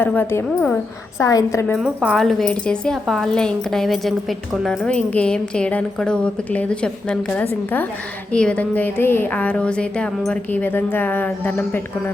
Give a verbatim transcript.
తర్వాత ఏమో సాయంత్రం ఏమో పాలు వేడి చేసి ఆ పాలనే ఇంకా నైవేద్యంగా పెట్టుకున్నాను. ఇంకేం చేయడానికి కూడా ఓపిక లేదు, చెప్తున్నాను కదా. ఇంకా ఈ విధంగా అయితే ఆ రోజైతే అమ్మవారికి ఈ విధంగా దండం పెట్టుకున్నాను.